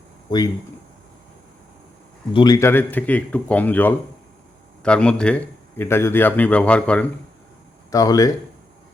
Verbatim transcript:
ওই দু লিটারের থেকে একটু কম জল, তার মধ্যে এটা যদি আপনি ব্যবহার করেন তাহলে